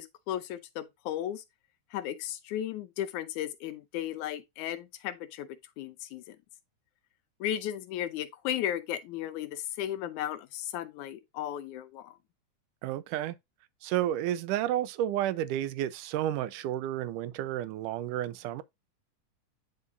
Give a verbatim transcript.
closer to the poles have extreme differences in daylight and temperature between seasons. Regions near the equator get nearly the same amount of sunlight all year long. Okay. So is that also why the days get so much shorter in winter and longer in summer?